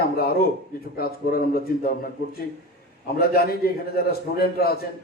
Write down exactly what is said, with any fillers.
আমরা আরো কিছু কাজ করার আমরা চিন্তা ভাবনা করছি। আমরা জানি যে এখানে যারা স্টুডেন্টরা আছেন